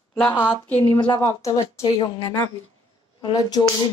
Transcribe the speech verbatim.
मतलब आपके नहीं, मतलब आप तो बच्चे ही होंगे ना अभी, मतलब जो भी